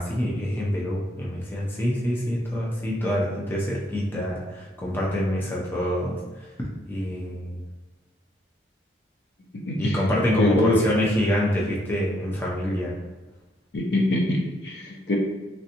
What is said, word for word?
Sí, es en Perú. Y me decían, sí, sí, sí, todo así, toda la gente cerquita, comparten mesa todos. Y, y comparten como Qué porciones gigantes, viste, en familia.